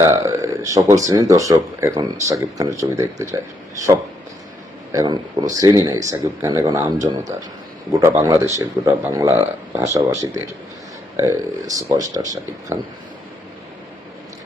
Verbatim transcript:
সকল শ্রেণীর দর্শক এখন সাকিব খানের ছবি দেখতে চায়, সব এখন কোনো শ্রেণী নেই। সাকিব খান এখন আম জনতার, গোটা বাংলাদেশের, গোটা বাংলা ভাষাভাষীদের সুপারস্টার সাকিব খান।